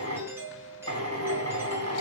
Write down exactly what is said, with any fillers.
(no speech)